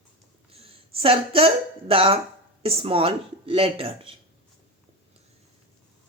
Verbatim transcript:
Circle the small letter.